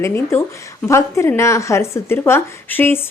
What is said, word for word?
ನಿಂತು ಭಕ್ತರನ್ನ ಹರಿಸುತ್ತಿರುವ ಶ್ರೀ